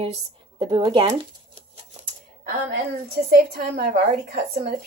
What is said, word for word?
Use the Boo again. Um, and to save time, I've already cut some of the